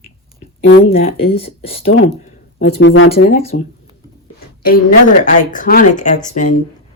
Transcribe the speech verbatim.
And that is Storm. Let's move on to the next one. Another iconic X-Men